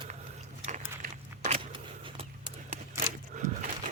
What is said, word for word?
(no speech)